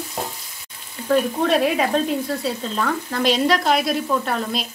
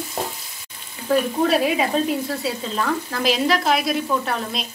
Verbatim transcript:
இப்போ இது கூடவே டபுள் பீன்ஸும் சேர்த்துடலாம். நம்ம எந்த காய்கறி போட்டாலுமே